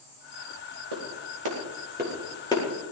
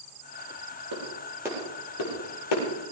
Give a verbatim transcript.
(no speech)